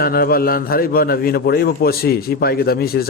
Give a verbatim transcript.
ꯅꯥꯅꯕ ꯂꯥꯟ ꯊꯥꯔꯛꯏꯕ ꯅꯕꯤꯅ ꯄꯨꯔꯛꯏꯕ ꯄꯣꯠꯁꯤ ꯁꯤ ꯄꯥꯏꯒꯗꯕꯅꯤ ꯁꯤ